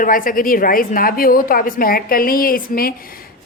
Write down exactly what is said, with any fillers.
Otherwise अगर ये rice ना भी हो तो आप इसमें ऐड कर लें। ये इसमें